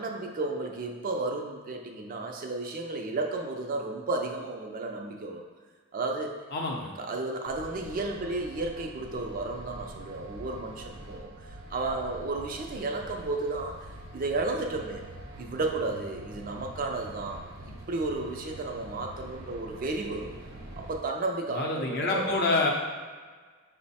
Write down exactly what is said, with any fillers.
நம்பிக்கை உங்களுக்கு எப்போ வரும்னு கேட்டிங்கன்னா, சில விஷயங்களை இழக்கும்போது தான் ரொம்ப அதிகமா உங்க மேல நம்பிக்கை வரும். அதாவது ஆமாங்க. அது வந்து அது வந்து இயல்பிலேயே இயற்கை குடுத்த ஒரு வரம் தான் நான் சொல்லுவேன். ஒவ்வொரு மனுஷனுக்கும். அவன் ஒரு விஷயத்த இழக்கும்போது தான், இத இழந்துட்டோமே, இது விடக்கூடாது. இது நமக்கானது தான். இப்படி ஒரு விஷயத்த நம்ம மாத்தணுன்ற ஒரு வெறி வரும். அப்ப தன்னம்பிக்கை அதாவது அந்த ஆட்டோமேட்டிக்கா இழப்போட